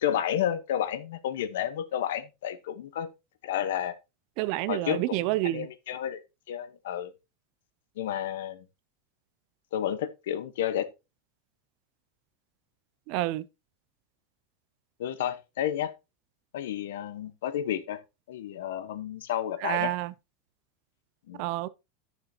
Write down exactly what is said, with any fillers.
cơ bản thôi, cơ bản nó cũng dừng lại ở mức cơ bản, tại cũng có gọi là Cơ bản hồi được trước rồi, biết nhiều quá cũng anh em ghiền. đi chơi chơi ừ nhưng mà tôi vẫn thích kiểu chơi giải Ừ, ừ, thôi thế nhé, có gì ờ, có tiếng Việt rồi, có gì ờ, hôm sau gặp lại nhé. à, ờ,